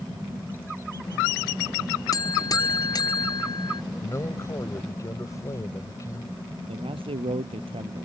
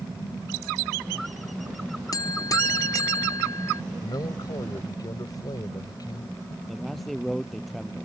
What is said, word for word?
Melancholia began to flame in the camp. And as they rode, they trembled.